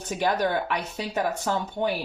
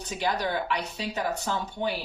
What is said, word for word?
together, I think that at some point